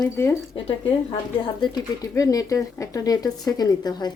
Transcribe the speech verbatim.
দিয়ে এটাকে হাত দিয়ে হাত দিয়ে টিপে টিপে নেটে একটা নেটে ছেঁকে নিতে হয়।